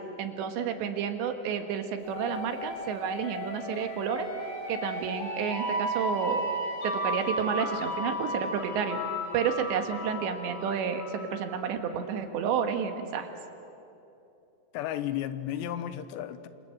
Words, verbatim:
Entonces, dependiendo eh, del sector de la marca, se va eligiendo una serie de colores que también, en este caso, te tocaría a ti tomar la decisión final por ser el propietario, pero se te hace un planteamiento de, se te presentan varias propuestas de colores y de mensajes. Caray, Irian, me llevo mucho trato.